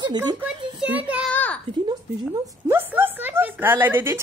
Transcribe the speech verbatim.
Didi, Didi, Didi, Didi, Didi, Didi, Didi, Didi, Didi, Didi, Didi, Didi, Didi, Didi,